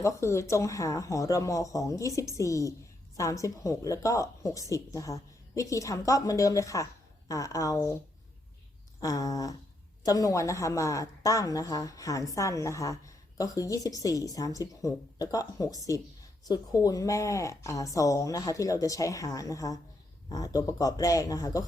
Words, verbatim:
ก็คือจงหาหรมของยี่สิบสี่ สามสิบหกแล้วก็หกสิบนะคะวิธีทำก็เหมือนเดิมเลยค่ะอ่าเอาอ่าจำนวนนะคะมาตั้งนะคะหารสั้นนะคะก็คือยี่สิบสี่ สามสิบหกแล้วก็หกสิบสูตรคูณแม่อ่าสองนะคะที่เราจะใช้หารนะคะอ่าตัวประกอบแรกนะคะก็